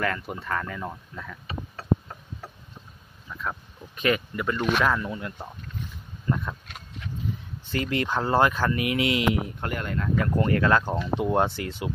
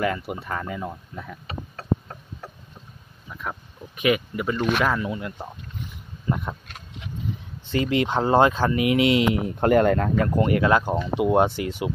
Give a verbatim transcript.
แรงทนทานแน่นอนนะฮะนะครับโอเคเดี๋ยวไปดูด้านโน้นกันต่อนะครับ ซี บี หนึ่งพันร้อยคันนี้นี่เขาเรียกอะไรนะยังคงเอกลักษณ์ของตัวสี่สูบ